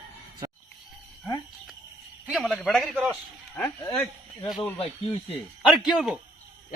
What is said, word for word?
হ্যাঁ তুই আমার লাগে বেড়াগিরি করস হ্যাঁ এই রাজুল ভাই কি হইছে আরে কি হইব